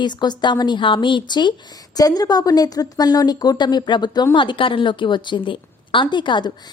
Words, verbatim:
తీసుకొస్తామని హామీ ఇచ్చి చంద్రబాబు నేతృత్వంలోని కూటమి ప్రభుత్వం అధికారంలోకి వచ్చింది. అంతేకాదు